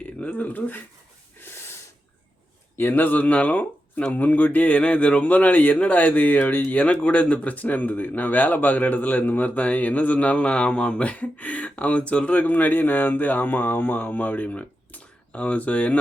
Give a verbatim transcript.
என்ன சொல்கிறது, என்ன சொன்னாலும் நான் முன்கூட்டியே, ஏன்னா இது ரொம்ப நாள் என்னடா இது அப்படி எனக்கு கூட இந்த பிரச்சனை இருந்தது. நான் வேலை பார்க்குற இடத்துல இந்த மாதிரி தான், என்ன சொன்னாலும் நான் ஆமாம் ஆமாம், அவன் சொல்கிறதுக்கு முன்னாடியே நான் வந்து ஆமாம் ஆமாம் ஆமாம் அப்படின்பேன். அவன் சொ என்ன